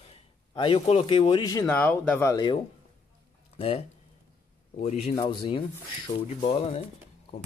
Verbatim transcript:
Aí eu coloquei o original da Valeo, né? O originalzinho, show de bola, né?